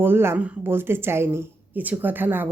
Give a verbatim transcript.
বললাম, বলতে চাইনি, কিছু কথা না